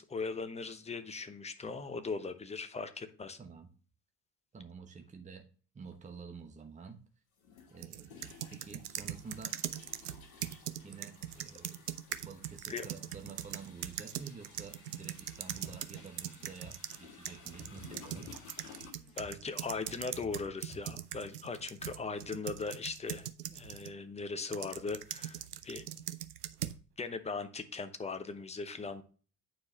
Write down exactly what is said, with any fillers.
Oyalanırız diye düşünmüştüm ama o da olabilir. Fark etmez. Tamam. Tamam, o şekilde not alalım o zaman. Ee, peki sonrasında yine e, Balıkesir taraflarına falan uğrayacak mıyız, yoksa direkt İstanbul'a ya da Bursa'ya geçecek miyiz? Belki Aydın'a da uğrarız ya. Belki, ha, çünkü Aydın'da da işte e, neresi vardı? Bir gene bir antik kent vardı, müze falan